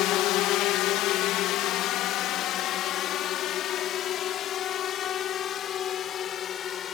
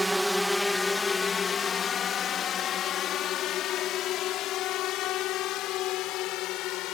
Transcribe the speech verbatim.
(no speech)